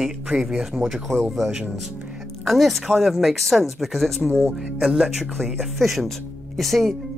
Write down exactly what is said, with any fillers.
the previous module coil versions. And this kind of makes sense because it's more electrically efficient. You see,